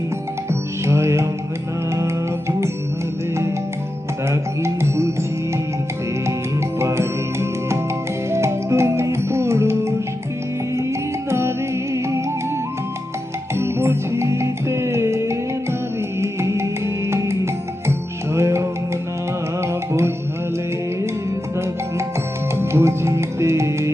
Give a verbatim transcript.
স্বয়ং না বুঝালে তাকে বুঝিতে পারি। তুমি পুরুষ কি নারী বুঝিতে নারী, স্বয়ং না বুঝালে তাকে বুঝিতে